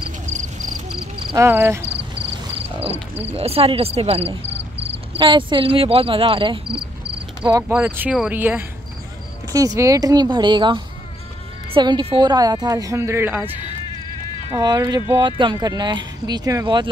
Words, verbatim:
आ, सारे रास्ते बंद हैं। ऐसे मुझे बहुत मज़ा आ रहा है, वॉक बहुत अच्छी हो रही है, एटलीस्ट वेट नहीं बढ़ेगा। सेवेंटी फोर आया था अल्हम्दुलिल्लाह आज, और मुझे बहुत कम करना है। बीच में मैं बहुत